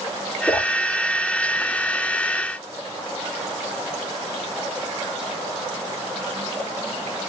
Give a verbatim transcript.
(no speech)